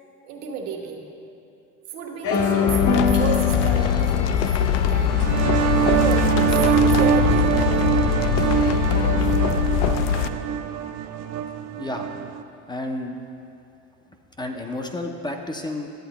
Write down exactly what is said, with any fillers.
intimidating. Food becomes Yeah, and and emotional practicing